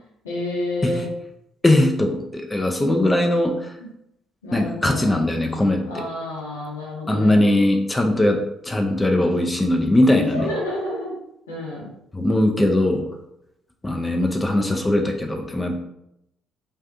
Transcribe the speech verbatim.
えーっと思って。だからそのぐらいの、なんか価値なんだよね、米って。あんなにちゃんとや、ちゃんとやれば美味しいのに、みたいなね、思うけど、まあね、まあちょっと話はそれたけど、でもやっ